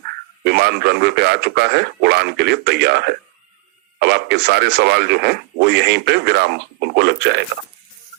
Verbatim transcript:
विमान रनवे पे आ चुका है, उड़ान के लिए तैयार है। अब आपके सारे सवाल जो हैं वो यहीं पे विराम उनको लग जाएगा।